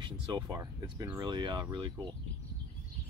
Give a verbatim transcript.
so far. It's been really, uh, really cool.